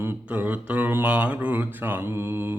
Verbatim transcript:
তো তোমার চান